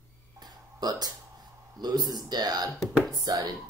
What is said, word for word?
But Lewis's dad decided